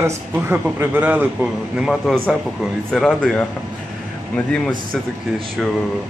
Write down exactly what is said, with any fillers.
Нас поприбирали, нема того запаху, і це радує. Надіємося все-таки, що